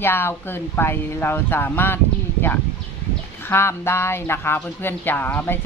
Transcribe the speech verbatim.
ยาวเกินไปเราสามารถที่จะข้ามได้นะคะเพื่อนๆจ๋าไม่